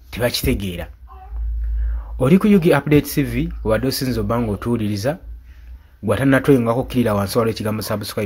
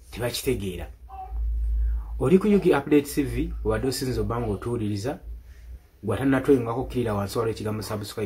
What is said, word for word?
tebakitegeera. Oli ku Yugi Updates T V wadde osinza obanga otuwuliriza gw'atannatwengako kirira wansi waliwo ekigambo subscribe